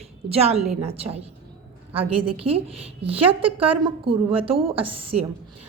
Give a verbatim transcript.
जान लेना चाहिए। आगे देखिए, यत कर्म कुर्वतो अस्य